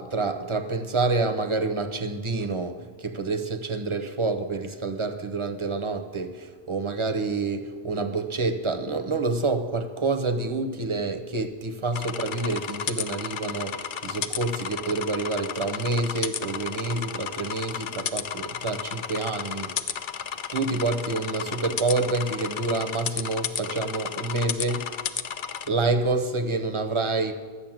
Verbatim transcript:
tra, tra pensare a magari un accendino che potresti accendere il fuoco per riscaldarti durante la notte, o magari una boccetta, no, non lo so, qualcosa di utile che ti fa sopravvivere finché non arrivano i soccorsi, che potrebbero arrivare tra un mese, tra due mesi, tra tre mesi, tra quattro, tra cinque anni. Tu ti porti un super power bank che dura al massimo, facciamo, un mese, l'I Q O S che non avrai